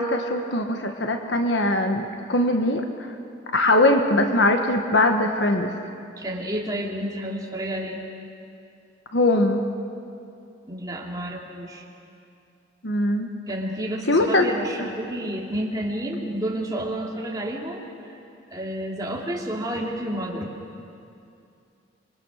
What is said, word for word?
اشوف مسلسلات تانية كوميدي. حاولت بس ما عرفتش بعد فريندز. كان ايه طيب اللي انت حاولتي تتفرجي عليه؟ هوم. لا ما اعرفوش. مم. كان في بس في صحابي مسلسل رشحوا لي اتنين تانيين دول ان شاء الله هتفرج عليهم، ذا اوفيس وهاو اي ميت يور ماذر.